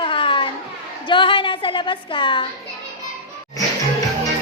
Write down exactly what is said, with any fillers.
Johan, Johan, nasa labas ka.